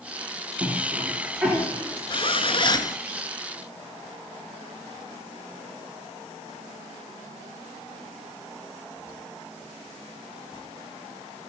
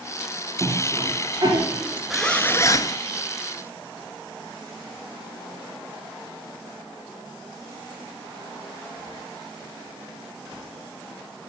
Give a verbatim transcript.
(no speech)